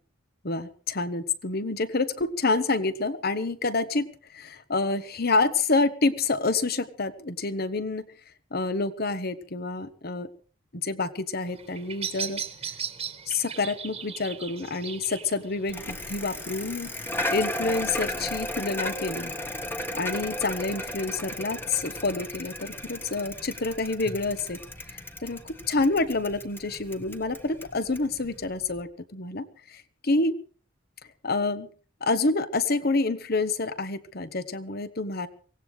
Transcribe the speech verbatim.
वाह! छानच. तुम्ही म्हणजे खरंच खूप छान सांगितलं आणि कदाचित अ, ह्याच अ, टिप्स असू शकतात, जे नवीन अ, लोकं आहेत किंवा अ, जे बाकीचे आहेत, त्यांनी जर सकारात्मक विचार करून आणि सदसद्विवेक बुद्धी वापरून इन्फ्लुएन्सरची तुलना केली आणि चांगल्या इन्फ्लुएन्सरलाच फॉलो केलं, तर खरंच अ, चित्र काही वेगळं असेल. तर खूप छान वाटलं मला तुमच्याशी बोलून. मला परत अजून असं विचारावसं वाटतं तुम्हाला, की अ, अजून असे कोणी इन्फ्लुएन्सर आहेत का, ज्याच्यामुळे तुम्हा